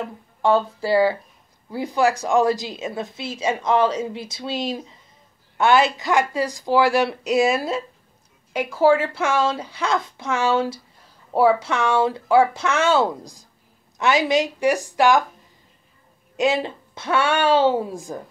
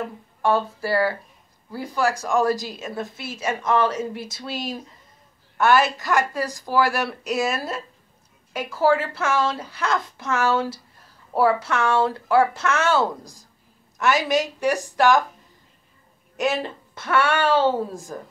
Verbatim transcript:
of their reflexology in the feet and all in between. I cut this for them in a quarter pound, half pound, or pound, or pounds. I make this stuff in pounds.